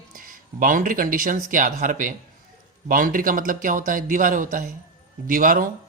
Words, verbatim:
boundary conditions के आधार पे, boundary का मतलब क्या होता है, दीवारें होता है, दीवारों